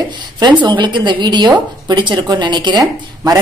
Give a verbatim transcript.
Friends, உங்களுக்கு இந்த video பிடிச்சிருக்கும்னு நினைக்கிறேன்.